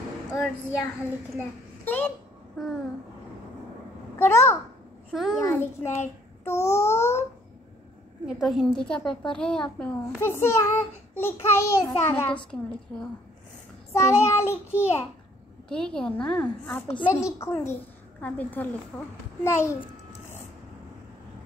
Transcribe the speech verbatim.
और यहाँ लिखना है हम्म करो। यहाँ लिखना है टू। ये तो हिंदी का पेपर है। आप फिर से यहाँ लिखा ही है सारा। क्यों लिख रहे हो? सारा यहाँ लिखी है। ठीक है ना, आप इसमें मैं लिखूंगी। आप इधर लिखो। नहीं